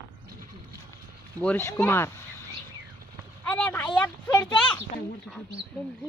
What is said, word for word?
Boris Kumar. अरे भाई अब फिर से